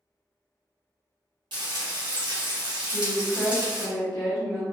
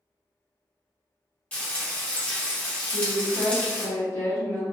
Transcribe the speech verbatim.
We refreshed by a dead